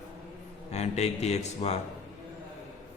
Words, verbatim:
and take the x bar